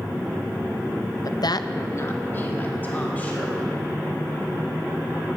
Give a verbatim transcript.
But that would not be like Tom Sherwood.